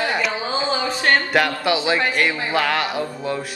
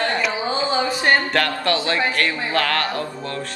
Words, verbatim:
I get a little lotion. That felt like a lot of lotion.